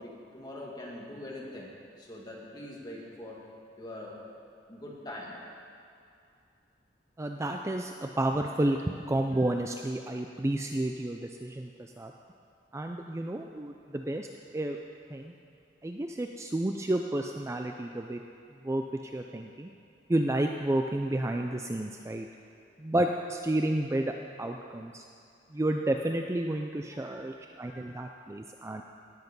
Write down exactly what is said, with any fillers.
tomorrow can do anything. So that please wait for your good time. Uh, that is a powerful combo, honestly. I appreciate your decision, Prasad. And you know, the best uh, thing, I guess it suits your personality, the way, work which you're thinking. You like working behind the scenes, right? But steering bid outcomes, you're definitely going to sh- shine in that place. And